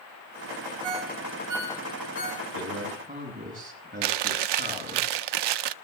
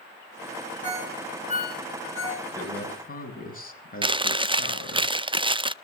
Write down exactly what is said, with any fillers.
They were hopeless as the stars.